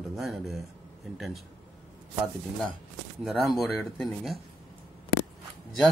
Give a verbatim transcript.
தான் என்னுடைய இன்டென்ஷன். பார்த்துட்டிங்களா? இந்த ரேம் போர்டை எடுத்து நீங்கள்